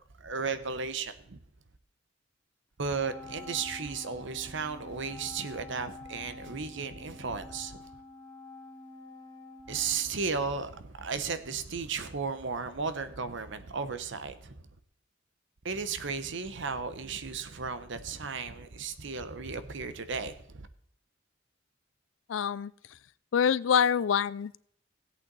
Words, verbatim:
regulation. But industries always found ways to adapt and regain influence. Still, I set the stage for more modern government oversight. It is crazy how issues from that time still reappear today. Um, World War One.